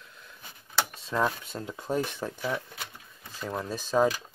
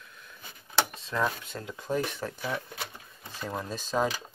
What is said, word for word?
snaps into place like that. Same on this side.